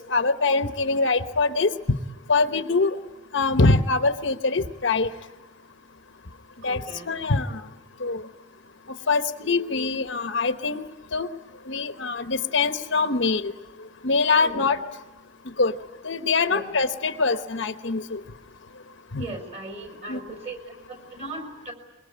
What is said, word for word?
our parents giving right for this, for we do, uh, my our future is bright. That's Okay. why, uh, so, uh, firstly, we uh, I think so we uh, distance from male. Male are not good. They, they are not Yes. trusted person. I think so. Yes, I I could say that, but not